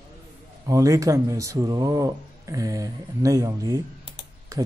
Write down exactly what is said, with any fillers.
အောင်လေးကတ်မယ်ဆိုတော့အဲအနဲ့ရောင်လေး